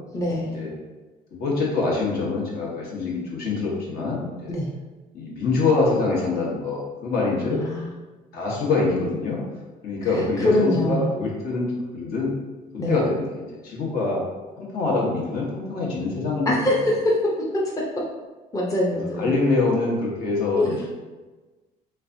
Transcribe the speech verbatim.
네. 이제 두 번째 또 아쉬운 점은 제가 말씀드리긴 조심스럽지만 이제 네. 이 민주화 세상에 산다는 거 그 말인즉 아. 다수가 이기거든요. 그러니까 오히려 선수가 그럼요. 옳든 그르든 도태가 네. 됩니다. 이제 지구가 평평하다고 믿으면 평평해지는 세상인 거죠. 맞아요. 맞아요, 그래서 맞아요. 갈릴레오는 그렇게 해서 이제